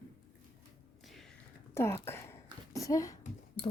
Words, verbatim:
Так, це